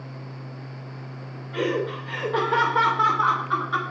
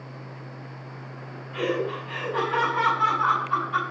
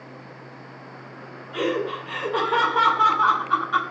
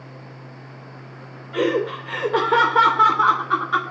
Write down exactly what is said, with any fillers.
(no speech)